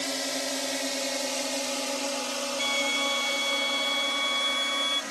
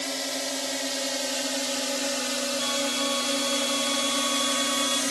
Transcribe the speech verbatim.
(no speech)